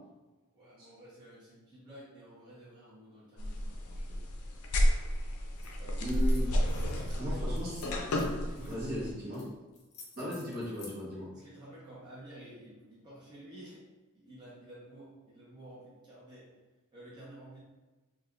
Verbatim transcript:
Ouais, bon, en vrai, c'est c'est une petite blague, mais en vrai de vrai, un mot dans le terme, Hum, Non, franchement, c'est ça. Vas-y, vas-y, dis-moi. Non, vas-y, dis-moi, dis-moi, dis-moi, dis-moi. est-ce que tu te rappelles quand Amir il, il- il part chez lui, il a, il a le mot, il a le mot rempli de carnet, euh, le carnet rempli